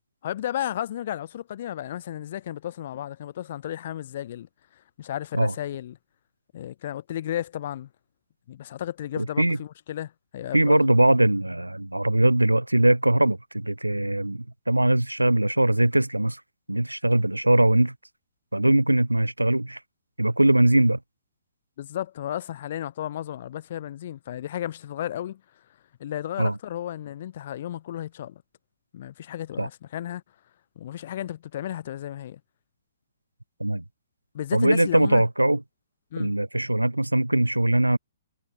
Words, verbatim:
هيبدا بقى خلاص نرجع للعصور القديمه بقى، يعني مثلا ازاي كانوا بيتواصلوا مع بعض، كانوا بيتواصلوا عن طريق حمام الزاجل، مش عارف اه. الرسائل، كان والتليجراف طبعا. يعني بس اعتقد التليجراف ده برضه وفي فيه مشكله، هيبقى في برضه برضه بعض ال- العربيات دلوقتي اللي هي الكهرباء بت... بت... طبعا لازم تشتغل بالإشارة زي تسلا مثلا، دي تشتغل بالإشارة والنت، فدول ممكن ما يشتغلوش، يبقى كله بنزين بقى. بالظبط. هو اصلا حاليا يعتبر معظم العربيات فيها بنزين، فدي حاجه مش هتتغير قوي. اللي هيتغير اه. اكتر هو ان ان انت ه- يومك كله هيتشقلط، ما فيش حاجه تبقى اه. في مكانها، وما فيش حاجه انت كنت بتعملها هتبقى زي ما هي. تمام. بالذات طب ايه اللي الناس انت اللي عموما. متوقعه في امم ال- في الشغلانات مثلا؟ ممكن شغلانة